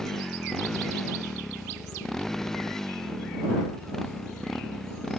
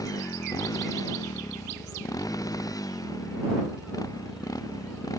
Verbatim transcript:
(no speech)